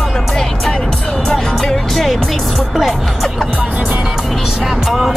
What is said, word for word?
On the back, attitude, Mary J mixed with black. You can find them in a beauty shop. All